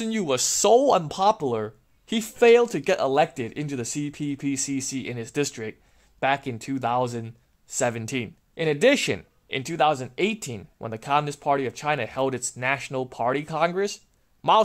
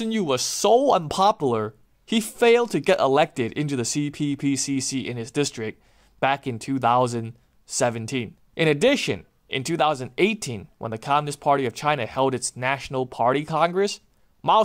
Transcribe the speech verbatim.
Yu was so unpopular, he failed to get elected into the C P P C C in his district back in two thousand seventeen. In addition, in two thousand eighteen, when the Communist Party of China held its National Party Congress, Mao